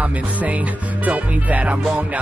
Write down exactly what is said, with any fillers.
I'm insane, don't mean that I'm wrong now.